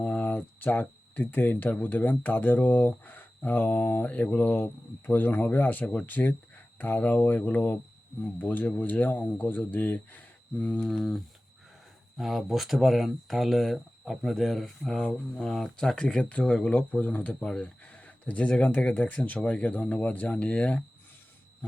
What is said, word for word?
চাকরিতে ইন্টারভিউ দেবেন তাদেরও এগুলো প্রয়োজন হবে আশা করছি। তারাও এগুলো বুঝে বুঝে অঙ্ক যদি বুঝতে পারেন তাহলে আপনাদের চাকরি ক্ষেত্রেও এগুলো প্রয়োজন হতে পারে। তো যে যেখান থেকে দেখছেন সবাইকে ধন্যবাদ জানিয়ে